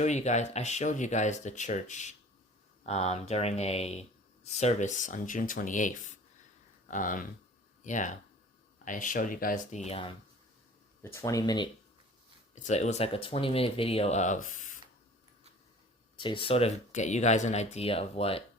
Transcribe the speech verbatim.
you guys, I showed you guys the church um, during a service on June twenty-eighth. Um, yeah, I showed you guys the um, the twenty minute. It's a, it was like a twenty minute video of to sort of get you guys an idea of what